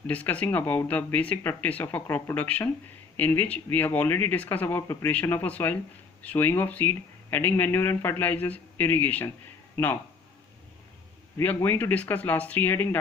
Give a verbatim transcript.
discussing about the basic practice of a crop production, in which we have already discussed about preparation of a soil, sowing of seed, adding manure and fertilizers, irrigation. Now we are going to discuss last three headings.